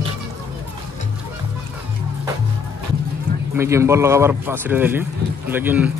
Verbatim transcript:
मैं गिम्बल लगाबार पास रे देली लेकिन